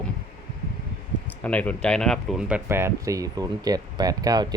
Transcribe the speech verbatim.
ท่านใดสนใจนะครับศูนย์ แปด แปด สี่ ศูนย์ เจ็ด แปด เก้า